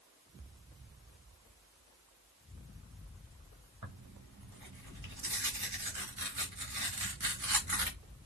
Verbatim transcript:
(no speech)